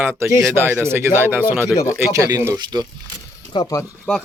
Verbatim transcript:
Hatta yedi ayda sekiz aydan sonra döktü. Ekeliğinde uçtu. Kapat. Bak